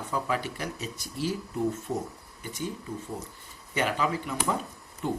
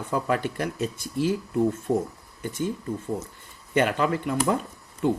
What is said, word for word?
alpha particle H E two four. H E two four. Here atomic number two.